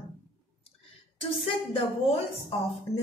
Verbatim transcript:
To set the walls of